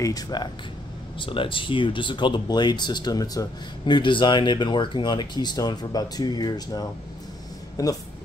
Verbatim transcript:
H V A C. So that's huge. This is called the Blade system. It's a new design they've been working on at Keystone for about two years now. And the